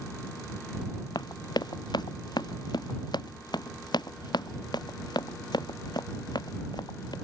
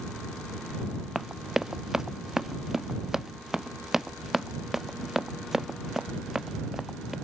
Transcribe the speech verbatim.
(no speech)